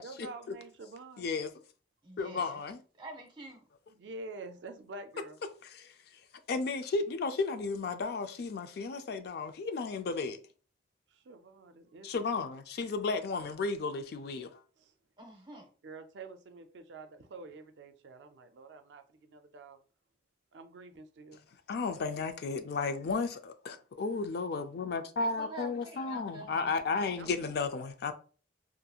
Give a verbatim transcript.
Your dog named Siobhan? Yes, Siobhan. Ain't it cute? Yes, that's a black girl. And then she, you know, she's not even my dog. She's my fiance dog. He named her that. Siobhan. Siobhan. She's a black woman, regal, if you will. Mm-hmm. Girl, Taylor sent me a picture of that Chloe everyday child. I'm like, Lord, I'm not going to get another dog. I'm grieving still. I don't think I could. Like once, oh Lord, when my child passed on, I, I I ain't getting another one. I,